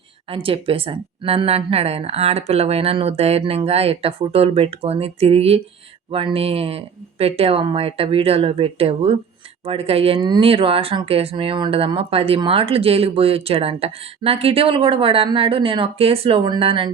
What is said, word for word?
అని చెప్పేసాను. నన్ను అంటున్నాడు ఆయన, ఆడపిల్లవైనా నువ్వు ధైర్యంగా ఇట్ట ఫోటోలు పెట్టుకొని తిరిగి వాడిని పెట్టావమ్మా, ఇట్ట వీడియోలో పెట్టావు, వాడికి అవన్నీ రోషన్ కేసు ఏమి ఉండదమ్మా, పది మాటలు జైలుకి పోయి వచ్చాడంట. నాకు ఇటీవల కూడా వాడు అన్నాడు, నేను ఒక కేసులో ఉన్నానండి